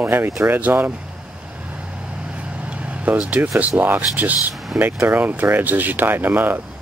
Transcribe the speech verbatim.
Don't have any threads on them. Those doofus locks just make their own threads as you tighten them up.